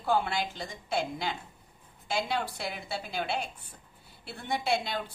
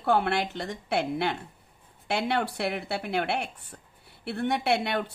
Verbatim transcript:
Common ആയിട്ടുള്ളത് ten ആണ്. Ten out side എടുത്താൽ പിന്നെ ഇവിടെ എക്സ്. ഇതിന്ന് ടെൻ ഔട്ട്